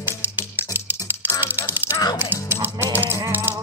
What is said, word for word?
I'm the strongest man.